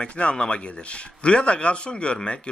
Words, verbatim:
ne anlama gelir? Rüyada garson görmek